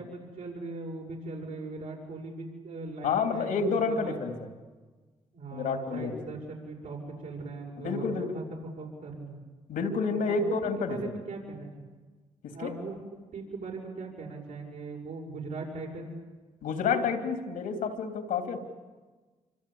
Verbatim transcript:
चल रही है, वो भी चल रही है, विराट कोहली भी हाँ मतलब एक दो रन का डिफरेंस है। हाँ, विराट कोहली दर्शक भी टॉप पे चल रहे हैं, बिल्कुल बिल्कुल बिल्कुल इनमें एक दो रन का डिफरेंस। क्या कहना चाहिए इसके टीम के बारे में, क्या कहना चाहेंगे? वो गुजरात टाइटंस गुजरात टाइटंस मेरे हिसाब से तो काफी